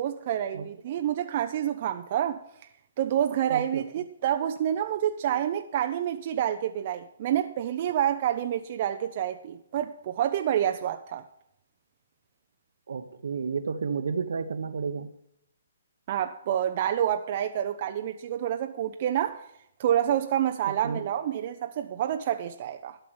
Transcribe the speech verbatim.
दोस्त घर आई हुई थी, मुझे खांसी जुकाम था। तो दोस्त घर आई ओके हुई थी, ओके। तब उसने ना मुझे चाय में काली मिर्ची डाल के पिलाई। मैंने पहली बार काली मिर्ची डाल के चाय पी, पर बहुत ही बढ़िया स्वाद था। ओके, ये तो फिर मुझे भी ट्राई करना पड़ेगा। आप अ, डालो, आप ट्राई करो, काली मिर्ची को थोड़ा सा कूट के ना, थोड़ा सा उसका मसाला हम्म। मिलाओ, मेरे हिसाब से बहुत अच्छा टेस्ट आएगा।